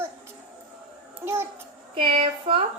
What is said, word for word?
K for